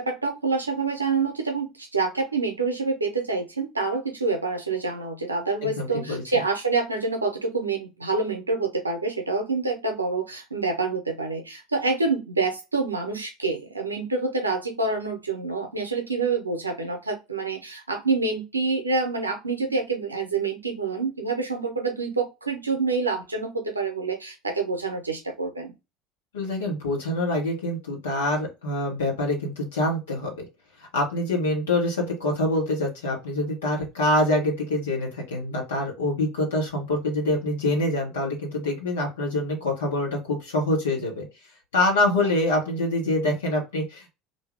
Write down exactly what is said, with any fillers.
ব্যাপারটাও খোলাসাভাবে জানানো উচিত এবং যাকে আপনি মেন্টর হিসেবে পেতে চাইছেন তারও কিছু ব্যাপার আসলে জানা উচিত। আদারওয়াইজ একদম তো ঠিক সে বলেছেন। আসলে আপনার জন্য কতটুকু মেন ভালো মেন্টর হতে পারবে সেটাও কিন্তু একটা বড় ব্যাপার হতে পারে। তো একজন ব্যস্ত মানুষকে আ মেন্টর হতে রাজি করানোর জন্য আপনি আসলে কিভাবে বোঝাবেন? অর্থাৎ মানে আপনি মেন্টিরা মানে আপনি যদি একে অ্যাজ এ মেন্টি হন, কিভাবে সম্পর্কটা দুই পক্ষের জন্যই লাভজনক হতে পারে বলে তাকে বোঝানোর চেষ্টা করবেন? আসলে দেখেন বোঝানোর আগে কিন্তু তার আ ব্যাপারে কিন্তু জানতে হবে। আপনি যে মেন্টরের সাথে কথা বলতে চাচ্ছেন, আপনি যদি তার কাজ আগে থেকে জেনে থাকেন বা তার অভিজ্ঞতা সম্পর্কে যদি আপনি জেনে যান, তাহলে কিন্তু দেখবেন আপনার জন্যে কথা বলাটা খুব সহজ হয়ে যাবে। তা না হলে আপনি যদি যেয়ে দেখেন আপনি